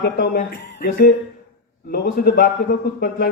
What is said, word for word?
करता हूँ मैं, जैसे लोगों से जब बात करता हूँ कुछ पंचलाइन